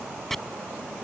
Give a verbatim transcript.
(no speech)